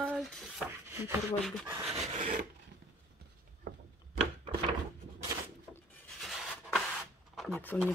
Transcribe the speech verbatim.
नंतर बघ Нет, он не